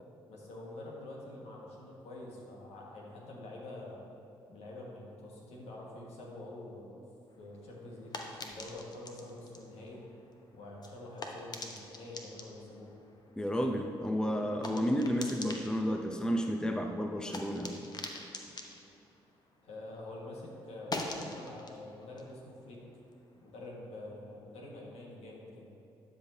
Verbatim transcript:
بس هو مدرب دلوقتي مع برشلونه كويس، ف- يعني حتى اللعيبه اللعيبه من المتوسطين بيعرفوا يكسبوا اهو في الشامبيونز ليج، في دوري ابطال مصر نص النهائي، وان شاء الله هيوصلوا للنهائي كمان ويكسبوه. يا راجل، هو هو مين اللي ماسك برشلونه دلوقتي؟ اصل انا مش متابع اخبار برشلونه. آه، هو اللي ماسك آه، مدرب اسمه فليك، مدرب آه، مدرب الماني جامد كده.